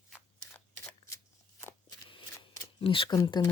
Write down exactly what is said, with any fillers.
між континентами.